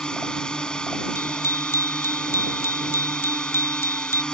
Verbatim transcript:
(no speech)